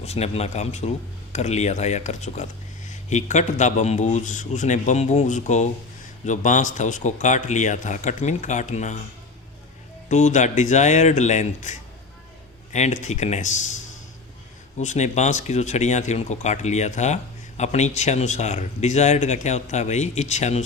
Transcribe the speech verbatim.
उसने अपना काम शुरू कर लिया था या कर चुका था। ही कट द बम्बूज, उसने बम्बूज को, जो बांस था उसको काट लिया था। कट मीन काटना। To the desired length and thickness, उसने बांस की जो छड़ियाँ थी उनको काट लिया था अपनी इच्छा अनुसार। डिजायर्ड का क्या होता है भाई? इच्छा अनुसार।